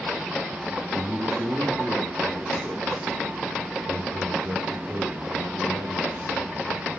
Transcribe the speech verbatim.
And he was really healed by the source, by the, the, the, the, the, the waters.